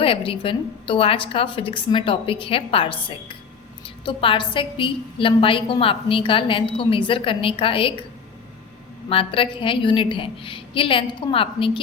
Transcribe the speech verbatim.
Hello everyone, तो आज का फिजिक्स में टॉपिक है पार्सेक। तो पार्सेक भी लंबाई को मापने का, लेंथ को मेज़र करने का एक मात्रक है, यूनिट है। ये लेंथ को मापने की